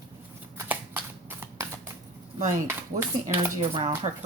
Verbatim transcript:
Like, what's the energy around her